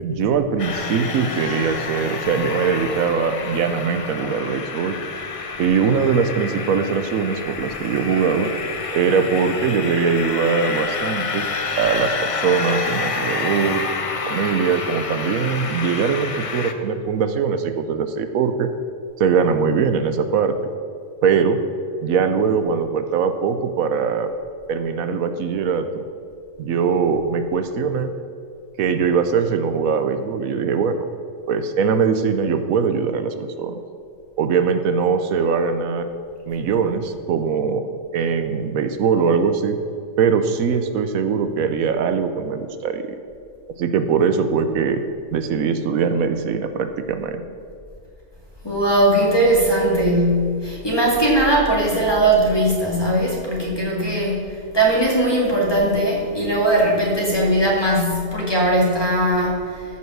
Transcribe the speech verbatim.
Yo al principio quería ser, o sea, yo me dedicaba llanamente a jugar béisbol y una de las principales razones por las que yo jugaba era porque yo quería ayudar bastante a las personas en mi alrededor, familia, como también llegar a un futuro a poner fundaciones y cosas así, porque se gana muy bien en esa parte. Pero ya luego, cuando faltaba poco para terminar el bachillerato, yo me cuestioné qué yo iba a hacer si no jugaba béisbol. Y yo dije, bueno, pues en la medicina yo puedo ayudar a las personas. Obviamente no se va a ganar millones como en béisbol o algo así, pero sí estoy seguro que haría algo que me gustaría. Así que por eso fue que decidí estudiar medicina prácticamente. Wow, qué interesante. Y más que nada por ese lado altruista, ¿sabes? Porque creo que también es muy importante y luego de repente se olvida más porque ahora está